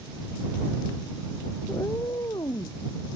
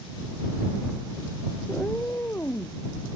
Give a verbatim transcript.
Woo!